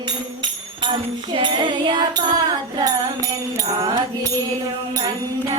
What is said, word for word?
Akshaya പാത്രമെന്നാകിലും Anna